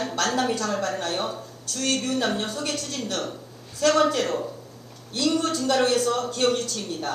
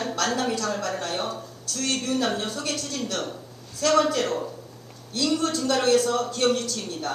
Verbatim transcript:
만남 위상을 발현하여 주의 미혼 남녀 소개 추진 등 세 번째로 인구 증가로 해서 기업 유치입니다.